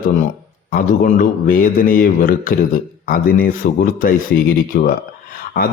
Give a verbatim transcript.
ത്തുന്നു. അതുകൊണ്ട് വേദനയെ വെറുക്കരുത്, അതിനെ സുഹൃത്തായി സ്വീകരിക്കുക.